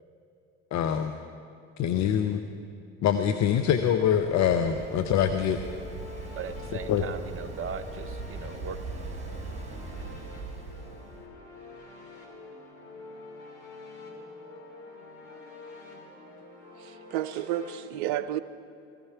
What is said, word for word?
Um, can you, Mama E, can you take over uh, until I can get? But at the same time, you know, God just, you know, work. Pastor Brooks, yeah, I believe.